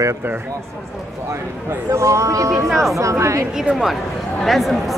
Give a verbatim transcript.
Right there. So we, we can be no, so we can be either one. That's a